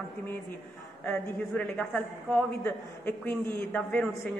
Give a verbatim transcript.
tanti mesi eh, di chiusure legate al Covid e quindi davvero un segno